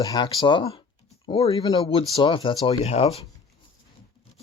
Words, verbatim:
a hacksaw, or even a wood saw if that's all you have.